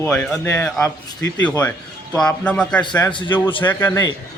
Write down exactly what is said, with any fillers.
હોય અને આ સ્થિતિ હોય તો આપનામાં કાંઈ સેન્સ જેવું છે કે નહીં?